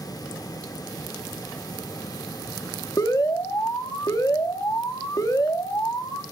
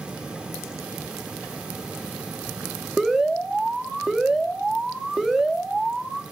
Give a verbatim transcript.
(no speech)